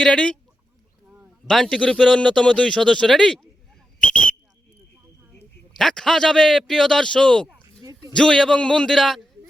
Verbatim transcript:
Ready? Bunty গ্রুপের অন্যতম দুই সদস্য রেডি? দেখা যাবে প্রিয় দর্শক, জুই এবং মন্দিরা